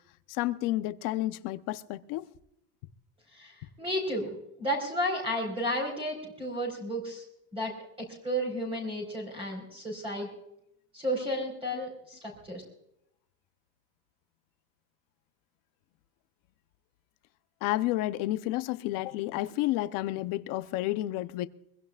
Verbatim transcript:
something that challenged my perspective. Me too. That's why I gravitate towards books that explore human nature and society, societal structures. Have you read any philosophy lately? I feel like I'm in a bit of a reading rut with.